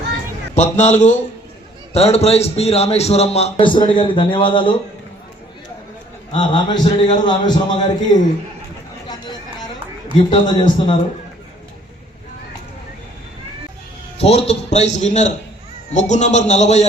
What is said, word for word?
పద్నాలుగు third prize P Rameshwaramma. Rameshwara Reddy గారికి ధన్యవాదాలు. రామేశ్వర రెడ్డి గారు రామేశ్వరమ్మ గారికి గిఫ్ట్ అంతా చేస్తున్నారు. ఫోర్త్ ప్రైజ్ విన్నర్ ముగ్గు నంబర్ నలభై